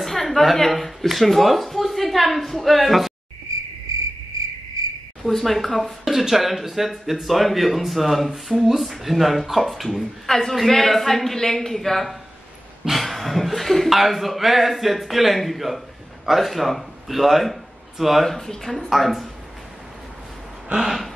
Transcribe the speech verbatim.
Ist schon drauf? Fuß, Fuß hinterm Fu äh Wo ist mein Kopf? Die dritte Challenge ist jetzt, jetzt sollen wir unseren Fuß hinter den Kopf tun. Also Kriegen wer ist halt hin? gelenkiger? Also wer ist jetzt gelenkiger? Alles klar. drei, zwei, eins.